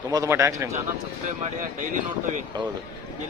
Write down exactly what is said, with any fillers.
ತುಂಬಾ ತುಂಬಾ ಟ್ಯಾಂಕ್ಸ್ ನಿಮ್ಗೆ. ಚಾನಲ್ ಸಬ್ಸ್ಕ್ರೈಬ್ ಮಾಡಿ, ಡೈಲಿ ನೋಡ್ತೀವಿ. ಹೌದು.